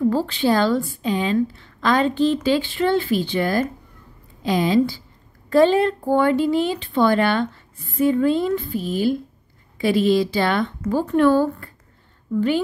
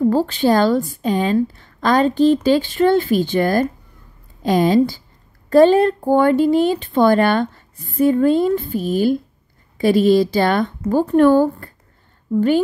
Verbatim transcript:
bookshelves an architectural feature and color coordinate for a serene feel. Create a book nook. Bring